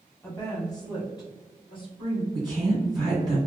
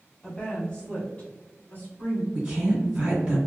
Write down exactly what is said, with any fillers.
A band slipped. A spring. We can't fight them.